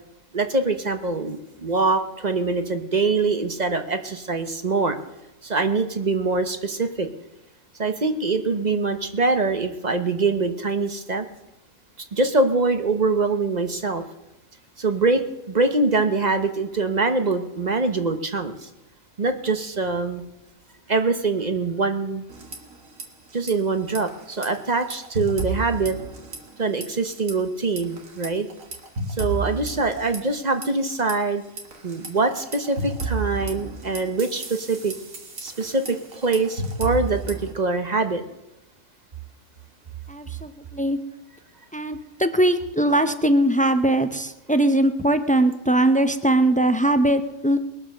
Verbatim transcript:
let's say for example, walk twenty minutes a daily instead of exercise more. So I need to be more specific. So I think it would be much better if I begin with tiny steps, just to avoid overwhelming myself. So break breaking down the habit into a manageable manageable chunks, not just um, everything in one just in one drop. So attached to the habit to an existing routine, right? So I just I just have to decide what specific time and which specific specific place for that particular habit. Absolutely. And to create lasting habits, it is important to understand the habit